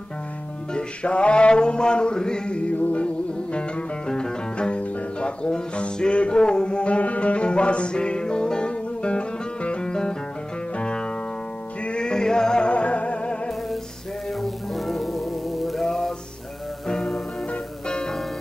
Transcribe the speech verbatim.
e deixa a alma no rio, leva consigo o mundo vazio que é seu